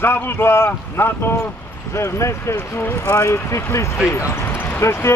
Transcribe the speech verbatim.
zabudla na to, že v meste sú aj cyklisti.